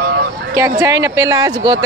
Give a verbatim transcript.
ક્યાંક જાય ને પેલા જ ગોતે